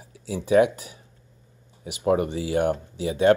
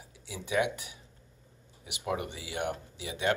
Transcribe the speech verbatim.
intact as part of the uh, the adapter.